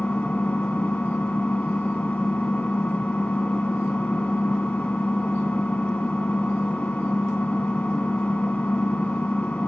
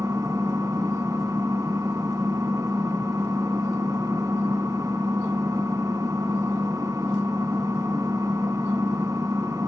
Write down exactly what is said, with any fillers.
(no speech)